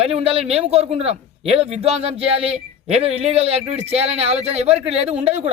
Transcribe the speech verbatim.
పని ఉండాలని మేము కోరుకుంటున్నాం. ఏదో విధ్వంసం చేయాలి, ఏదో ఇల్లీగల్ యాక్టివిటీస్ చేయాలనే ఆలోచన ఎవరికి లేదు, ఉండదు కూడా.